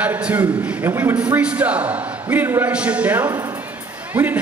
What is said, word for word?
attitude, and we would freestyle. We didn't write shit down. We didn't